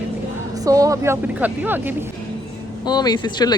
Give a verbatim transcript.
सो so, अभी आपको दिखाती हूँ आगे भी। ओ मेरी सिस्टर